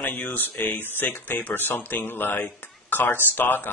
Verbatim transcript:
I'm going to use a thick paper, something like cardstock.